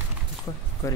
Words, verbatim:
इसको कर